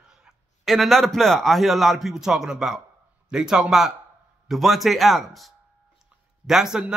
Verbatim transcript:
And another player I hear a lot of people talking about. They talking about Davante Adams. That's another.